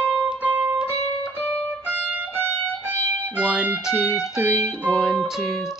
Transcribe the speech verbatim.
One, two, three, one, two,